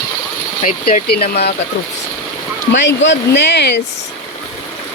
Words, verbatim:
five thirty na mga katroops. My goodness!